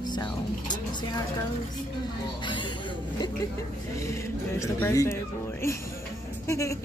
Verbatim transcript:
So we'll see how it goes. There's the birthday boy.